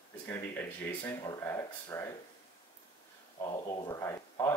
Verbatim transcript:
is going to be adjacent or x, right? All over hypotenuse.